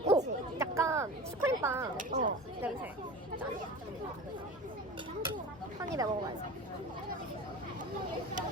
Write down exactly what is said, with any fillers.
오! 약간 슈크림빵 어 냄새. 짠. 한 입에 먹어봐야지.